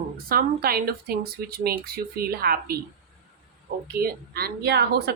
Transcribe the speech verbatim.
some kind of things which makes you feel happy. Okay, and yeah, हो